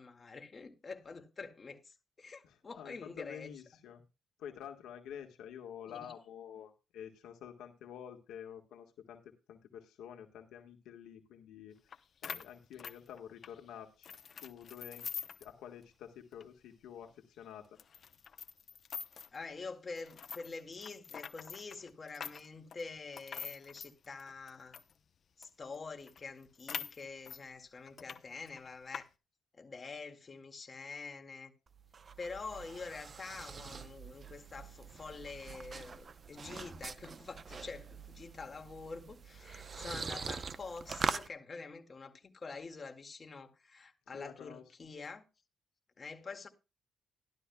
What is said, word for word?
mare, vado tre mesi, Ah, hai poi in fatto Grecia. benissimo. Poi tra l'altro la Grecia io l'amo e ci sono stato tante volte, ho- conosco tante, tante persone, ho tante amiche lì, quindi eh, anch'io in realtà vorrei ritornarci. Tu dove, a quale città sei più, sei più affezionata? Ah, io per, per le visite, così sicuramente le città storiche, antiche, cioè sicuramente Atene, vabbè, Delfi, Micene, però io in realtà con- in questa fo- folle gita che ho fatto, cioè gita lavoro, sono andata a Kos, che è praticamente una piccola isola vicino Sì, alla la conosco. Turchia, e poi sono